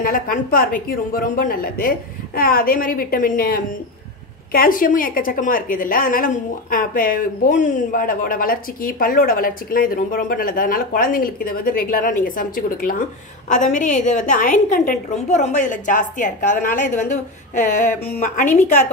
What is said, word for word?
அதனால கண் பார்வைக்கு ரொம்ப ரொம்ப நல்லது. அதே மாதிரி விட்டமின் கால்சியமும் எக்கச்சக்கமாக இருக்குது இதில். அதனால் போனோட வளர்ச்சிக்கு பல்லோட வளர்ச்சிக்கெலாம் இது ரொம்ப ரொம்ப நல்லது. அதனால் குழந்தைங்களுக்கு இதை வந்து ரெகுலராக நீங்கள் சமைச்சு கொடுக்கலாம். அதேமாரி இது வந்து அயன் கண்டென்ட் ரொம்ப ரொம்ப இதில் ஜாஸ்தியாக இருக்குது. அதனால் இது வந்து அனிமிக்கா